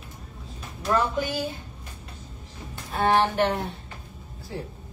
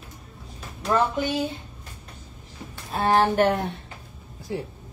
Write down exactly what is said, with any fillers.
broccoli, and uh, that's it.